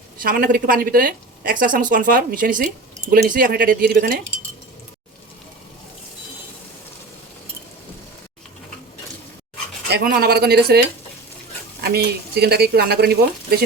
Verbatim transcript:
সামান্য করে একটু পানির ভিতরে এক চা চামচ কর্নফ্লাওয়ার মিশিয়ে নিছি, গুলে নিছি। এখন এটা দিয়ে দিবে এখানে। এখন অনবরত নেড়ে ছেড়ে আমি চিকেনটাকে একটু রান্না করে নিব। বেশি